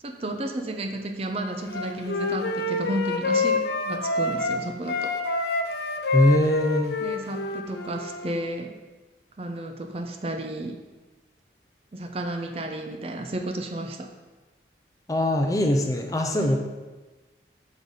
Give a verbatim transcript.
ちょっと私たちが行った時はまだちょっとだけ水があったけど、本当に足がつくんですよ、そこだと。へで、サップとかして、カヌーとかしたり、魚見たりみたいな、そういうことしました。ああ、いいですね。あ、すぐ